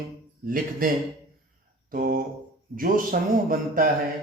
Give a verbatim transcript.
लिख दें तो जो समूह बनता है